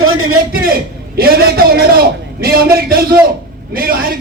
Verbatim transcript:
వ్యక్తిని ఏదైతే ఉన్నదో మీ అందరికి తెలుసు. మీరు ఆయన